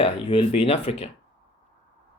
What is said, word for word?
you will be in Africa.